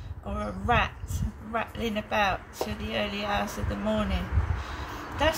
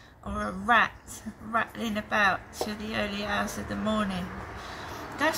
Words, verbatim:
or a rat rattling about till the early hours of the morning. That's